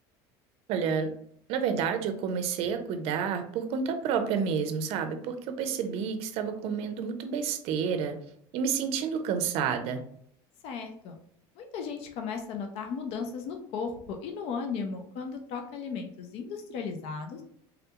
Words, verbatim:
Olha, na verdade, eu comecei a cuidar por conta própria mesmo, sabe? Porque eu percebi que estava comendo muito besteira e me sentindo cansada. Certo. Muita gente começa a notar mudanças no corpo e no ânimo quando troca alimentos industrializados